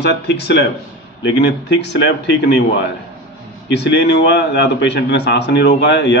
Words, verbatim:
सा thick slab, लेकिन ये थिक स्लैब ठीक नहीं हुआ है। इसलिए नहीं हुआ, या तो पेशेंट ने सांस नहीं रोका है या